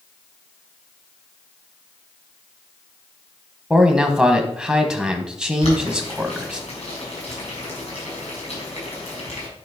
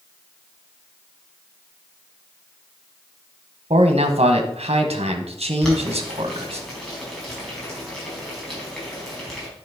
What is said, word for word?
Ori now thought it high time to change his quarters.